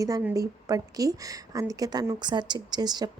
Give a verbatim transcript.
ఇదండి ఇప్పటికీ. అందుకే తను ఒకసారి చెక్ చేసి చెప్తాను.